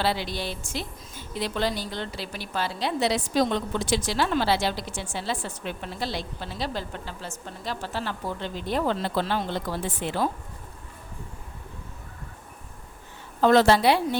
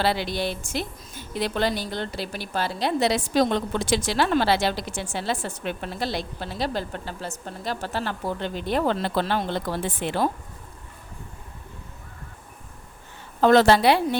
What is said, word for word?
சூப்பராக ரெடி ஆயிடுச்சு. இதே போல் நீங்களும் ட்ரை பண்ணி பாருங்கள். இந்த ரெசிபி உங்களுக்கு பிடிச்சிருச்சுன்னா நம்ம ராஜாவட்டி கிச்சன் சேனலை சப்ஸ்கிரைப் பண்ணுங்கள், லைக் பண்ணுங்கள், பெல் பட்டனை ப்ரெஸ் பண்ணுங்கள். அப்போ தான் நான் போடுற வீடியோ ஒன்றுக்கு ஒன்றா உங்களுக்கு வந்து சேரும். அவ்வளோதாங்க. நீ